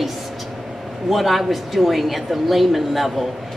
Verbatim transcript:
What I was doing at the layman level